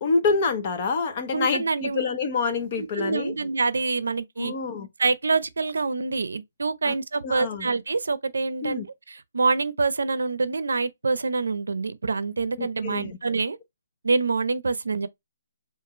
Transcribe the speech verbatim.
ఉంటుందంటారా? అంటే నైట్ ఉంటుందండి. పీపుల్ అని, మార్నింగ్ పీపుల్ ఉంటుంది. అని? ఉంటుంది. అది మనకి ఓహ్! సైకలాజికల్‌గా ఉంది. టూ కైండ్స్ ఆఫ్ అచ్చా! పర్సనాలిటీస్. హ్మ్. ఒకటేంటంటే మార్నింగ్ పర్సన్ అని ఉంటుంది. నైట్ పర్సన్ అని ఉంటుంది. ఇప్పుడు అంతెందుకంటే మా ఓకే. ఇంట్లోనే నేను మార్నింగ్ పర్సన్ అని చెప్